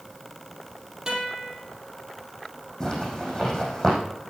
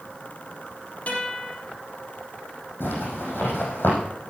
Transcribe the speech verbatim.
(no speech)